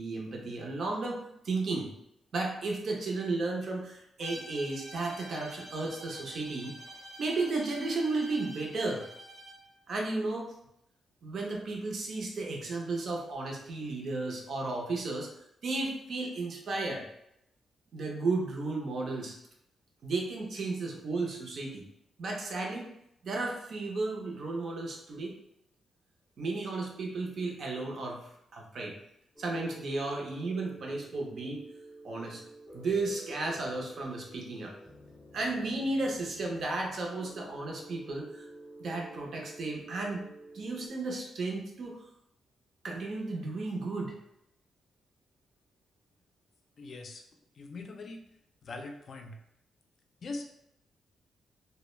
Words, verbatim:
empathy and long-term thinking. But if the children learn from young age that the corruption hurts the society, maybe the generation will be better. And you know, when the people sees the examples of honesty leaders or officers, they feel inspired. The good role models, they can change this whole society. But sadly, there are fewer role models today. Many honest people feel alone or afraid. Sometimes they are even punished for being honest. This scares others from the speaking up. And we need a system that supports the honest people, that protects them and gives them the strength to continue to doing good. Yes, you've made a very valid point. Yes,